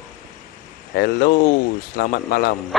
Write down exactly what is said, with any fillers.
Hello, selamat malam.